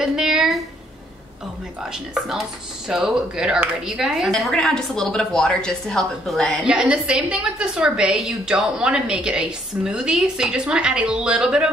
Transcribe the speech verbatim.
in there. Oh my gosh, and it smells so good already, you guys. And then we're gonna add just a little bit of water just to help it blend. Yeah, and the same thing with the sorbet. You don't wanna make it a smoothie, so you just wanna add a little bit of